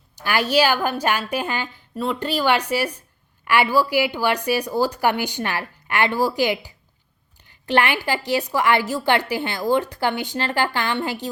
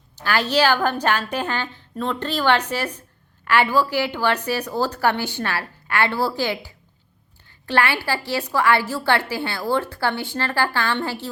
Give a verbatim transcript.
आइए अब हम जानते हैं notary versus advocate versus oath commissioner. Advocate client का केस को आर्ग्यू करते हैं। ओथ कमिश्नर का काम है कि